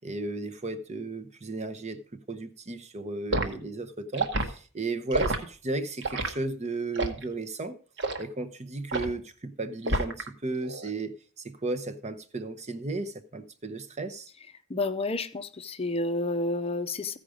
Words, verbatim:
et heu, des fois être, heu, plus énergie, être plus productif sur, heu, les les autres temps et voilà, est-ce que tu dirais que c'est quelque chose de de récent? Et quand tu dis que tu culpabilises un petit peu, c'est c'est quoi? Ça te met un petit peu d'anxiété? Ça te met un petit peu de stress? Bah, ouais, je pense que c'est, heu, c'est ça.